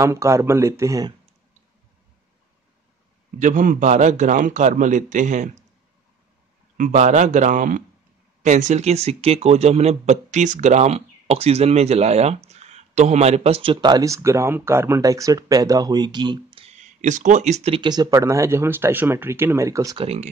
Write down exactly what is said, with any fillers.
हम कार्बन लेते हैं, जब हम बारह ग्राम कार्बन लेते हैं, बारह ग्राम पेंसिल के सिक्के को जब हमने बत्तीस ग्राम ऑक्सीजन में जलाया तो हमारे पास चौतालीस ग्राम कार्बन डाइऑक्साइड पैदा होगी। इसको इस तरीके से पढ़ना है जब हम स्टोइचियोमेट्री के न्यूमेरिकल्स करेंगे।